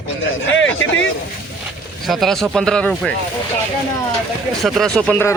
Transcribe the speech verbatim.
किती? सतराशे पंधरा रुपये. सतराशे पंधरा